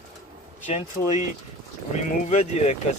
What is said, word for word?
gently remove it, because